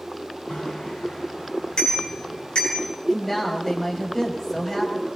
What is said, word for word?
And now they might have been so happy.